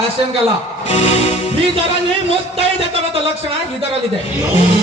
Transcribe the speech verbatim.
ಆಶಂಕಲ್ಲ ಇದರಲ್ಲಿ ಮುತ್ತೈದೆತನದ ಲಕ್ಷಣ ಇದರಲ್ಲಿದೆ.